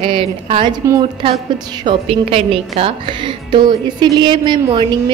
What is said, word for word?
and आज mood था कुछ शॉपिंग करने का, तो इसीलिए मैं मॉर्निंग में